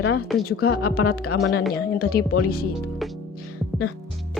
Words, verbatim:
dan juga aparat keamanannya yang tadi polisi itu. Nah,